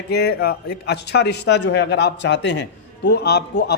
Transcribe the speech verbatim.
कि एक अच्छा रिश्ता जो है अगर आप चाहते हैं तो आपको